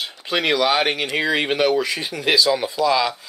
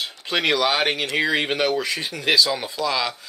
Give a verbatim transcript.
Plenty of lighting in here, even though we're shooting this on the fly.